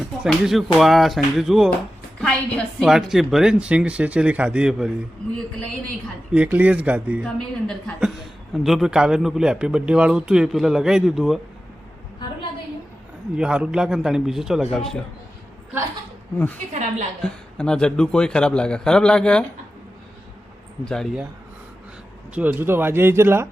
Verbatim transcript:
સંગી શું ખોવા સંગી જુઓ ખાઈ ગયો વાટકી ભરીને સિંગ સેચેલી ખાધી એ ફરી હું એકલી નહીં ખાધી એકલી જ ખાધી તમે અંદર ખાધી જો પે કાવેરનું પેલું હેપી બર્થડે વાળું હતું એ પેલા લગાવી દીધું સારું લાગે એ સારું જ લાગે ને તાણી બીજું તો લગાવશે કે ખરાબ લાગે અને જડ્ડુ કોઈ ખરાબ લાગે ખરાબ લાગે જાડિયા જો હજુ તો વાજે જ લા